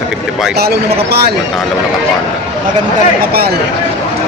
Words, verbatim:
fifty-five. Talo na makapal. Talo na makapal. Maganda ng kapal.